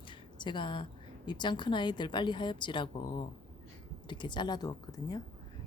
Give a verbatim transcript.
제가 입장 큰 아이들 빨리 하엽지라고 이렇게 잘라 두었거든요.